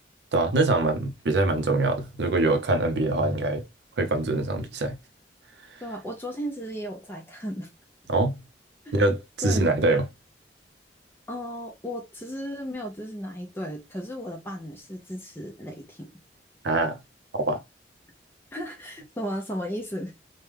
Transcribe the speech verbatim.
对啊，那场蛮比赛蛮重要的。如果有看 N B A 的话，应该会关注那场比赛。对啊，我昨天其实也有在看。哦，你有支持对，哪一队吗？呃，我其实没有支持哪一队，可是我的伴侣是支持雷霆。啊，好吧，什么什么意思？